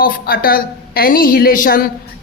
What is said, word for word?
of utter annihilation